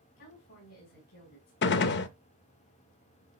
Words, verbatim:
California is a gilded city.